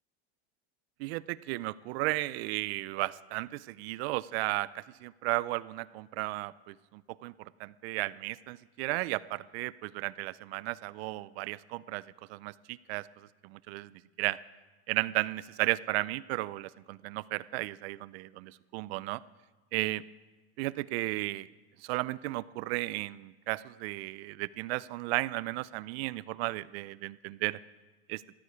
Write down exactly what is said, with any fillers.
Fíjate que me ocurre, eh, bastante seguido, o sea, casi siempre hago alguna compra, pues, un poco importante al mes, tan siquiera, y aparte, pues, durante las semanas hago varias compras de cosas más chicas, cosas que muchas veces ni siquiera eran tan necesarias para mí, pero las encontré en oferta y es ahí donde donde sucumbo, ¿no? Eh, fíjate que solamente me ocurre en casos de de tiendas online, al menos a mí, en mi forma de de de entender este